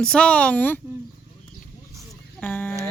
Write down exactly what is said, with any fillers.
สองอ่า